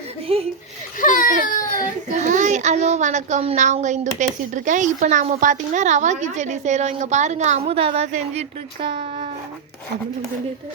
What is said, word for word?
Hi hello வணக்கம், நான் உங்கள் இந்து பேசிகிட்டு இருக்கேன். இப்போ நாம் பார்த்தீங்கன்னா ரவா கிச்சடி செய்கிறோம். இங்கே பாருங்கள், அமுதா தான் செஞ்சிட்ருக்கா.